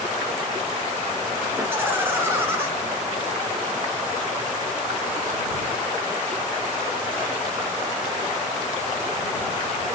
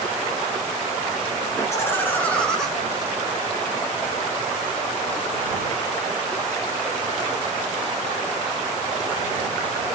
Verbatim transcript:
(no speech)